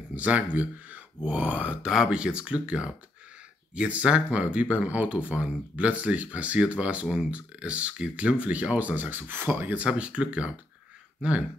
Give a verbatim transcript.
sagen wir, boah, da habe ich jetzt Glück gehabt. Jetzt sag mal, wie beim Autofahren, plötzlich passiert was und es geht glimpflich aus, dann sagst du, boah, jetzt habe ich Glück gehabt. Nein,